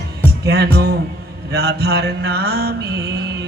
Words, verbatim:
কেন রাধার নামে